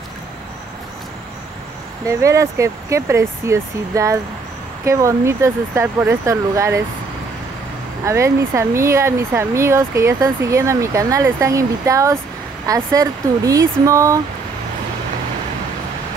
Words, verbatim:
De veras que qué preciosidad, qué bonito es estar por estos lugares. A ver, mis amigas, mis amigos que ya están siguiendo mi canal, están invitados a hacer turismo.